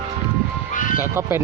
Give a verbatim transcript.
แต่ก็เป็น